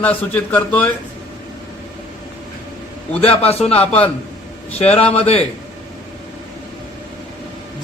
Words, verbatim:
सूचित करतोय, उद्यापासून आपण शहरामध्ये